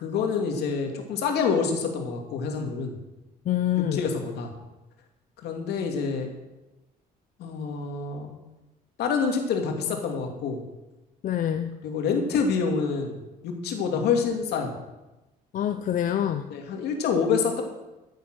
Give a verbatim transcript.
그거는 이제 조금 싸게 먹을 수 있었던 것 같고 해산물은 음. 육지에서보다. 그런데 이제 어, 다른 음식들은 다 비쌌던 것 같고 네. 그리고 렌트 비용은 육지보다 훨씬 싸요. 아, 그래요? 네, 한 일 점 오 배 쌌던